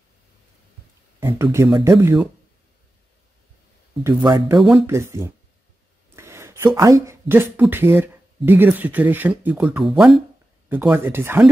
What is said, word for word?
And to get my W, divide by one plus Z. So I just put here degree of saturation equal to one because it is one hundred.